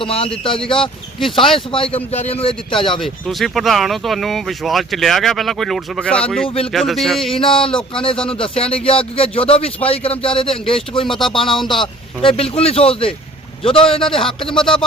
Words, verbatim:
ਸਮਾਨ ਦਿੱਤਾ ਸੀਗਾ ਕਿ ਸਾਰੇ ਸਫਾਈ ਕਰਮਚਾਰੀਆਂ ਨੂੰ ਇਹ ਦਿੱਤਾ ਜਾਵੇ। ਤੁਸੀਂ ਪ੍ਰਧਾਨ ਹੋ, ਤੁਹਾਨੂੰ ਵਿਸ਼ਵਾਸ ਚ ਲਿਆ ਗਿਆ ਪਹਿਲਾਂ ਕੋਈ ਨੋਟਿਸ ਵਗੈਰਾ? ਸਾਨੂੰ ਬਿਲਕੁਲ ਵੀ ਇਹਨਾਂ ਲੋਕਾਂ ਨੇ ਸਾਨੂੰ ਦੱਸਿਆ ਨਹੀਂ ਗਿਆ, ਕਿਉਂਕਿ ਜਦੋਂ ਵੀ ਸਫਾਈ ਕਰਮਚਾਰੀ ਦੇ ਅਗੇਂਸਟ ਕੋਈ ਮਤਾ ਪਾਣਾ ਹੁੰਦਾ ਇਹ ਬਿਲਕੁਲ ਨਹੀਂ ਸੋਚਦੇ। ਜਦੋਂ ਇਹਨਾਂ ਦੇ ਹੱਕ 'ਚ ਮਤਾ